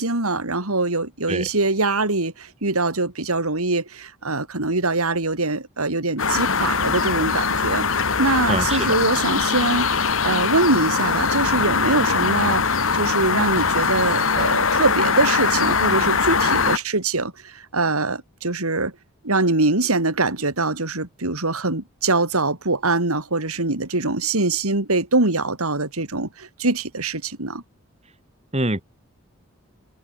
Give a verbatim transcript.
心了，然后有有一对。些压力，遇到就比较容易呃，可能遇到压力有点呃，有点击垮了的这种感觉。那嗯，其实是的。我想先，呃，问你一下吧，就是有没有什么就是让你觉得，呃，特别的事情，或者是具体的事情，呃，就是让你明显地感觉到，就是比如说很焦躁不安呢，或者是你的这种信心被动摇到的这种具体的事情呢？嗯。